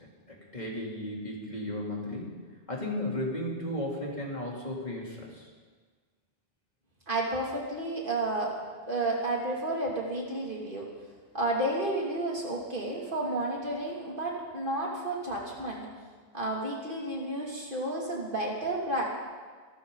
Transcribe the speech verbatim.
like daily, weekly, or monthly. I think reviewing too often can also create stress. I perfectly, uh, uh, I prefer it a weekly review. A daily review is okay for monitoring, but not for judgment. A weekly review shows a better practice.